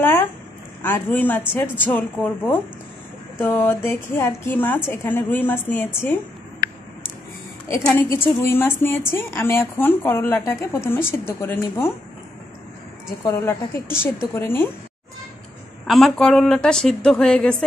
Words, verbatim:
আর রুই মাছের ঝোল করব। তো দেখি আর কি মাছ, এখানে রুই মাছ নিয়েছি, এখানে কিছু রুই মাছ নিয়েছি। আমি এখন করলাটাকে প্রথমে সিদ্ধ করে নিব, যে করলাটাকে একটু সিদ্ধ করে নিই। আমার করলাটা সিদ্ধ হয়ে গেছে,